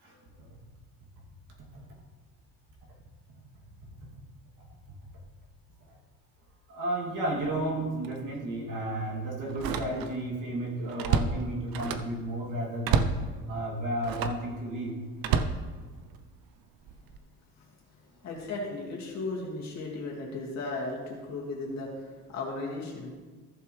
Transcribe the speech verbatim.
Uh, yeah, you know, definitely, and that's the good strategy. Fame uh, wanting me to contribute more rather than uh, wa- wanting to leave. Exactly, it shows initiative and a desire to grow within the organization.